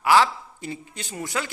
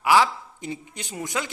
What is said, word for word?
आप इन इस मुसल